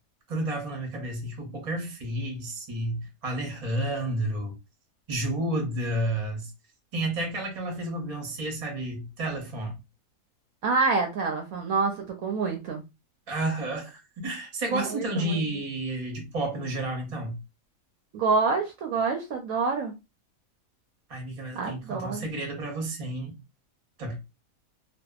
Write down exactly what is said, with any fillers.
Quando tava falando na minha cabeça, tipo, Poker Face, Alejandro, Judas. Tem até aquela que ela fez com a Beyoncé, sabe? Telephone. Ah, é, tá. Ela falou, nossa, tocou muito. Aham. Você gosta então Muito, muito. de, de pop no geral, então? Gosto, gosto, adoro. Ai, amiga, mas eu tenho que contar um Adoro. segredo pra você, hein? Tá.